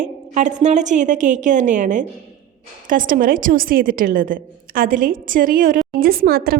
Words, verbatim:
അടുത്ത നാൾ ചെയ്ത കേക്ക് തന്നെയാണ് കസ്റ്റമർ ചൂസ് ചെയ്തിട്ടുള്ളത്. അതിൽ ചെറിയൊരു ചേഞ്ചസ് മാത്രം